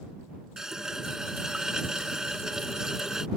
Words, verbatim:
(no speech)